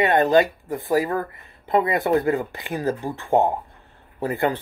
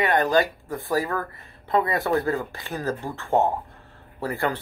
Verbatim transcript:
I like the flavor. Pomegranate's always a bit of a pain in the boutoir when it comes